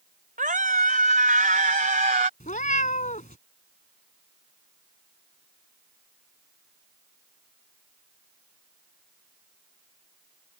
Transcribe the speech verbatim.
(no speech)